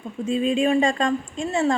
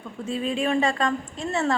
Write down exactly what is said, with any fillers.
അപ്പോൾ പുതിയ വീഡിയോ ഉണ്ടാക്കാം. ഇന്ന്